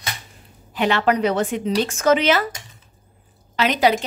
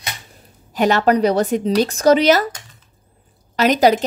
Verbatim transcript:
ह्याला आपण व्यवस्थित मिक्स करूया आणि तडक्या